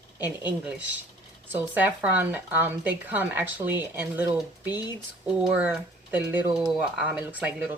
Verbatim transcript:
in English. So saffron, um, they come actually in little beads, or the little, um, it looks like little